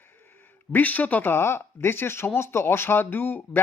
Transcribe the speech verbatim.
বিশ্ব তথা দেশের সমস্ত অসাধু